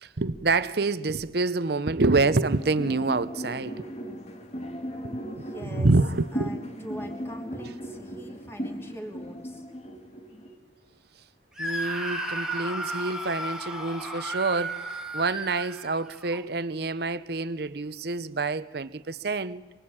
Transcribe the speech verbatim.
That phase disappears the moment you wear something new outside. Yes, and true, and complaints heal financial wounds. Hmm, complaints heal financial wounds for sure. One nice outfit and E M I pain reduces by twenty percent.